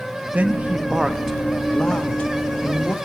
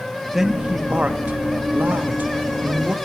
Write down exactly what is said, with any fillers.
Then he barked loud and what